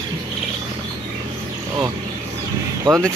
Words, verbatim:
Oh, konti